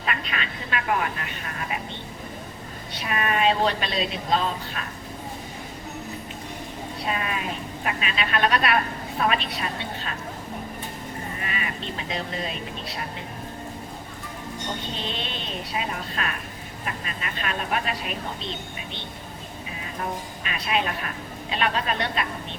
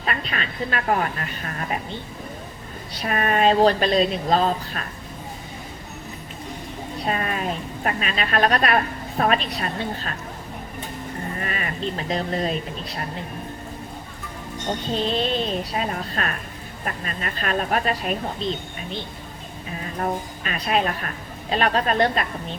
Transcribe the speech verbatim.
ตั้งฐานขึ้นมาก่อนนะคะแบบนี้ใช่วนไปเลยหนึ่งรอบค่ะใช่จากนั้นนะคะเราก็จะซ้อนอีกชั้นหนึ่งค่ะอ่าบีบเหมือนเดิมเลยเป็นอีกชั้นหนึ่งโอเคใช่แล้วค่ะจากนั้นนะคะเราก็จะใช้หัวบีบอันนี้อ่าเราอ่าใช่แล้วค่ะแล้วเราก็จะเริ่มจากตรงนี้